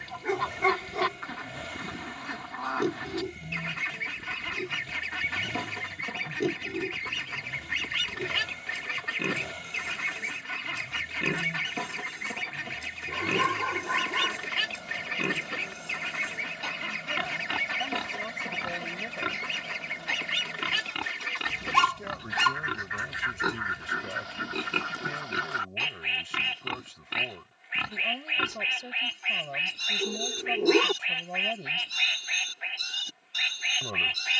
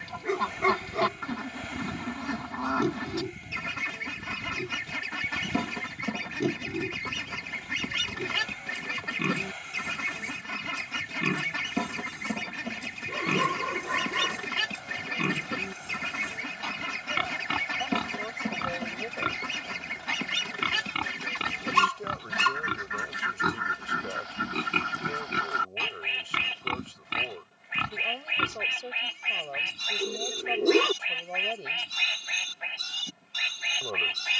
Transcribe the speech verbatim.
Circus follow, there's more trouble with trouble already.